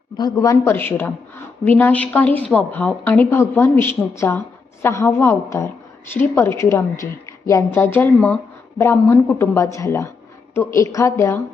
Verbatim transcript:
भगवान परशुराम विनाशकारी स्वभाव आणि भगवान विष्णूचा सहावा अवतार श्री परशुरामजी यांचा जन्म ब्राह्मण कुटुंबात झाला. तो एखाद्या